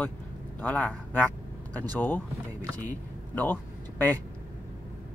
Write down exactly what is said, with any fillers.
đó là gạt cần số về vị trí đỗ chữ P.